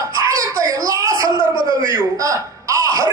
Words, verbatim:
ಹಾಗಂತ ಎಲ್ಲಾ ಸಂದರ್ಭದಲ್ಲಿಯೂ ಆ